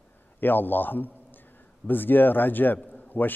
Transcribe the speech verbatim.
Ey Allohim, bizga Rajab va